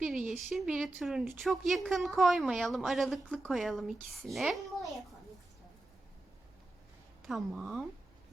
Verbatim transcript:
Biri yeşil, biri turuncu. Çok yakın koymayalım. Aralıklı koyalım ikisini. Şimdi buraya koymak istiyorum. Tamam.